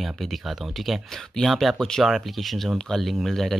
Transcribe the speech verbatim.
यहाँ पे दिखाता हूँ, ठीक है। तो यहाँ पे आपको चार एप्लीकेशन है, उनका लिंक मिल जाएगा।